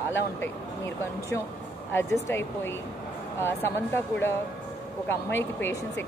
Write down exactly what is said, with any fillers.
చాలా ఉంటాయి. మీరు కొంచెం అడ్జస్ట్ అయిపోయి, సమంత కూడా ఒక అమ్మాయికి పేషెన్స్